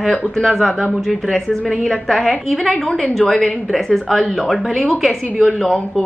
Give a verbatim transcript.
है उतना ज्यादा मुझे ड्रेसेस में नहीं लगता है। Even I don't enjoy wearing dresses a lot, भले वो कैसी भी हो, लॉन्ग हो